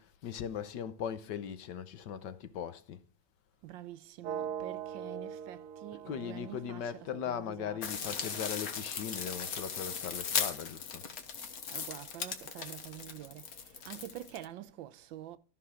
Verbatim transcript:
Mi sembra sia un po' infelice, non ci sono tanti posti. Bravissimo, perché in effetti... Ecco, gli dico di metterla, magari di parcheggiare le piscine, devono solo attraversare la strada, giusto? Ah, guarda, quella sarebbe la cosa migliore. Anche perché l'anno scorso